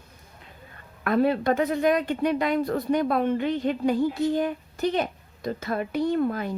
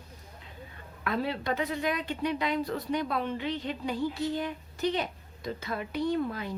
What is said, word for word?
हमें पता चल जाएगा कितने टाइम्स उसने बाउंड्री हिट नहीं की है, ठीक है। तो थर्टी माइनस